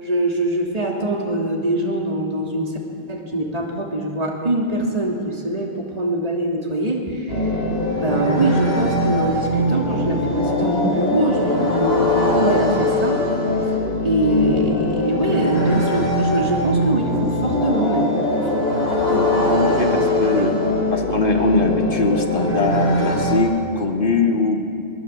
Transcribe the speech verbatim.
Je je je fais attendre, heu, des gens dans dans une salle qui n'est pas propre et je vois une personne qui se lève pour prendre le balai et nettoyer, ben, oui, je pense qu'en discutant, quand j'ai la véracité dans mon bureau, je vais demander pourquoi elle a fait ça et et ouais, bien sûr, je je pense que oui, fortement même, fortement. OK, parce que parce qu'on est on est habitué aux standards classiques, connus, où